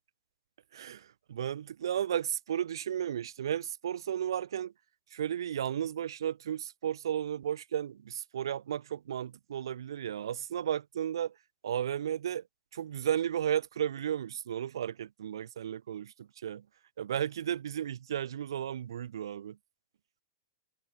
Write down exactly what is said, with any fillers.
Mantıklı ama bak sporu düşünmemiştim. Hem spor salonu varken şöyle bir yalnız başına tüm spor salonu boşken bir spor yapmak çok mantıklı olabilir ya. Aslına baktığında A V M'de çok düzenli bir hayat kurabiliyormuşsun. Onu fark ettim bak seninle konuştukça. Ya belki de bizim ihtiyacımız olan buydu abi.